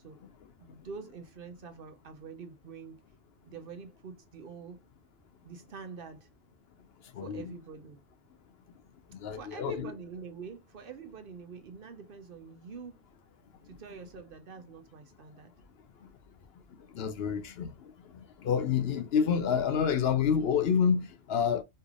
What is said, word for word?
So those influencers have, al- have already bring they've already put the whole the standard for for you. everybody. For Exactly. Oh, you- everybody in a way, for everybody in a way, it now depends on you to tell yourself that that's not my standard. that's very true. Or e- e- even uh, another example, even, or even uh,